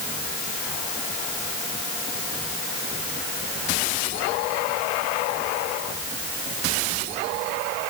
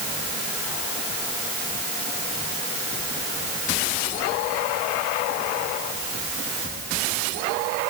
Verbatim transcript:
(no speech)